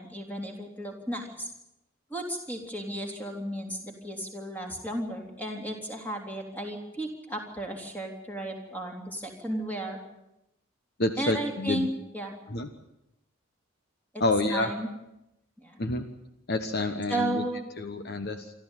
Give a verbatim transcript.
even if it looks nice. Good stitching usually means the piece will last longer, and it's a habit I pick after a shirt to try it on the second wear. That's And such I a good. think, yeah, Huh? Oh it's yeah. time. Yeah. Mm-hmm. It's time, and we need So, to end this.